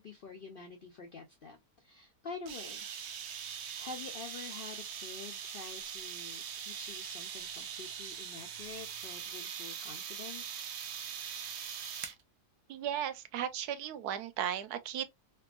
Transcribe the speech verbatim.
before humanity forgets them. By the way, have you ever had a kid try to teach you something completely inaccurate but with full confidence? Yes, actually, one time a kid